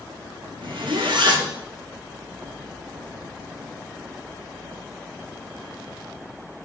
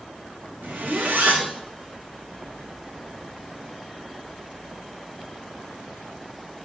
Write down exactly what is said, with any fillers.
(no speech)